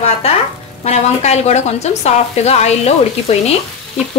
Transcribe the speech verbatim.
తర్వాత మన వంకాయలు కూడా కొంచెం సాఫ్ట్గా ఆయిల్లో ఉడికిపోయినాయి. ఇప్పుడు